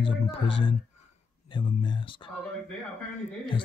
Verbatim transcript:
up in prison, they have a mask. That's